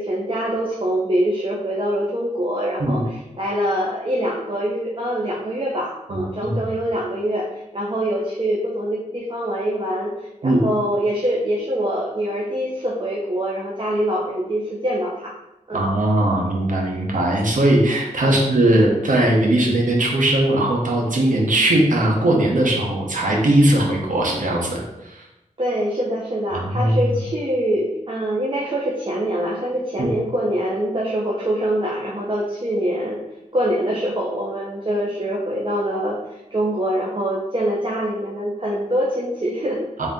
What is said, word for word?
全家都从比利时回到了中国，然后嗯。待了一两个月呃，两个月吧，嗯，整哦。整有两个月。然后有去不同的地方玩一玩，然嗯。后也是也是我女儿第一次回国，然后家里老人第一次见到她，嗯。啊，明白明白。所以他是在比利时那边出生，然后到今年去啊，过年的时候才第一次回国，是这样子？对，是的是的。她是哦。去嗯，应该说是前年了，算是前嗯。年过年的时候出生的，然后到去年过年的时候，我们就是回到了中国，然后见了家里面的很多亲戚。啊。